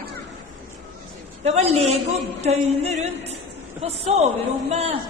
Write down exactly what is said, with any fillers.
Det var Lego døgnet rundt på soverommet.